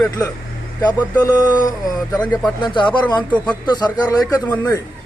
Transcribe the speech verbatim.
भेटलं त्याबद्दल जरांगे पाटलांचा आभार मानतो. फक्त सरकारला एकच म्हणणं आहे